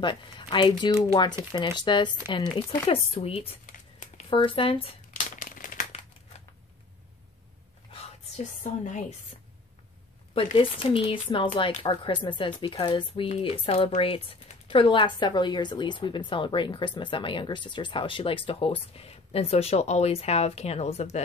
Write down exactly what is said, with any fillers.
But I do want to finish this, and it's like a sweet fir scent. Oh, it's just so nice. But this to me smells like our Christmases, because we celebrate, for the last several years at least, we've been celebrating Christmas at my younger sister's house. She likes to host, and so she'll always have candles of this.